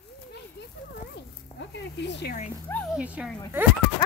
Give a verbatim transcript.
Hey, this is mine. Okay, he's sharing. He's sharing with you.